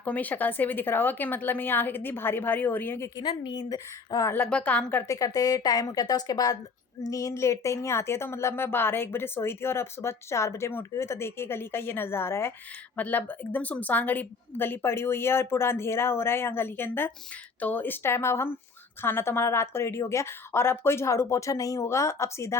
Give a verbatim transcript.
आपको मेरी शक्ल से भी दिख रहा होगा कि मतलब मेरी आंखें कितनी भारी भारी हो रही हैं, क्योंकि ना नींद लगभग काम करते करते टाइम हो गया था, उसके बाद नींद लेटते ही नहीं आती है। तो मतलब मैं बारह एक बजे सोई थी और अब सुबह चार बजे में उठ गई। तो देखिए गली का ये नज़ारा है, मतलब एकदम सुनसान गली गली पड़ी हुई है और पूरा अंधेरा हो रहा है यहाँ गली के अंदर। तो इस टाइम अब हम खाना तो हमारा रात को रेडी हो गया और अब कोई झाड़ू पोछा नहीं होगा, अब सीधा